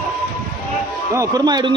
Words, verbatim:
కుర్మా ఏడు